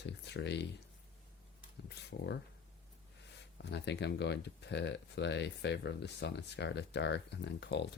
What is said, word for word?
two, three, and four. And I think I'm going to pay, play Favor of the Sun and Scarlet Dark and then Call to